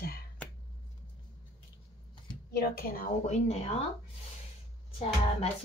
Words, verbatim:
네. 이렇게 나오고 있네요. 자, 마지막